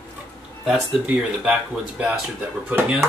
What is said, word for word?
That's the beer, the Backwoods Bastard that we're putting in.